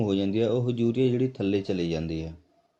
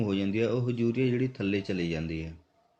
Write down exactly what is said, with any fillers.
ਹੋ ਜਾਂਦੀ ਹੈ ਉਹ ਯੂਰੀਆ ਜਿਹੜੀ ਥੱਲੇ ਚਲੀ ਜਾਂਦੀ ਹੈ।